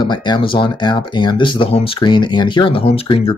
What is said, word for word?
my Amazon app, and this is the home screen. And here on the home screen, you're